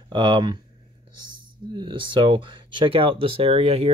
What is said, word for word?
Um, so check out this area here.